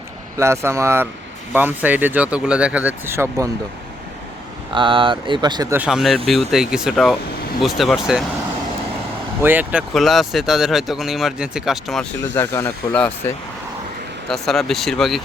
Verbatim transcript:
Plus আমার বাম সাইডে যতগুলো দেখা যাচ্ছে সব বন্ধ। আর এই পাশে তো সামনের ভিউতেই কিছুটা বুঝতে পারছে, ওই একটা খোলা আছে, তাদের হয়তো কোনো ইমার্জেন্সি কাস্টমার ছিল যার কারণে খোলা আছে, তাছাড়া বেশিরভাগই